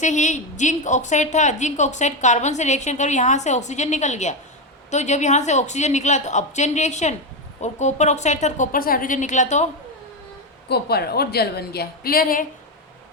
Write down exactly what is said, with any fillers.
से ही zinc oxide था, zinc oxide carbon से रिएक्शन कर यहाँ से ऑक्सीजन निकल गया। तो जब यहाँ से ऑक्सीजन निकला तो अपचयन रिएक्शन, और कॉपर ऑक्साइड था, कॉपर से हाइड्रोजन निकला तो कॉपर और जल बन गया। क्लियर है।